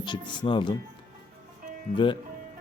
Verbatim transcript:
çıktısını aldım ve